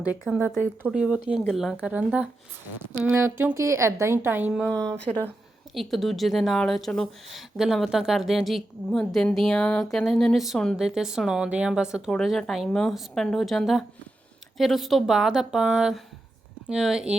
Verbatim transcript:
ਦੇਖਣ ਦਾ ਤੇ ਥੋੜ੍ਹੀਆਂ ਬਹੁਤੀਆਂ ਗੱਲਾਂ ਕਰਨ ਦਾ, ਕਿਉਂਕਿ ਇੱਦਾਂ ਹੀ ਟਾਈਮ ਫਿਰ ਇੱਕ ਦੂਜੇ ਦੇ ਨਾਲ ਚਲੋ ਗੱਲਾਂ ਬਾਤਾਂ ਕਰਦੇ ਹਾਂ ਜੀ, ਦਿਨ ਦੀਆਂ ਕਹਿੰਦੇ ਹੁੰਦੇ ਨੇ ਸੁਣਦੇ ਅਤੇ ਸੁਣਾਉਂਦੇ ਹਾਂ, ਬਸ ਥੋੜ੍ਹਾ ਜਿਹਾ ਟਾਈਮ ਸਪੈਂਡ ਹੋ ਜਾਂਦਾ। ਫਿਰ ਉਸ ਤੋਂ ਬਾਅਦ ਆਪਾਂ ਇਹ